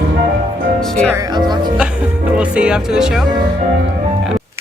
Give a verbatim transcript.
See Sorry, I was watching. We'll see you after the show.